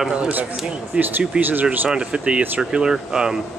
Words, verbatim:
Um, this, these two pieces are designed to fit the circular um,